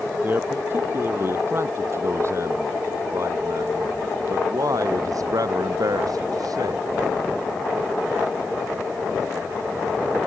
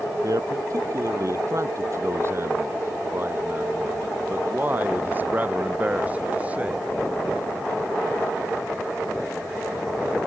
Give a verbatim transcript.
They're particularly attracted to those animals, quiet and animals, but why is rather embarrassing to say.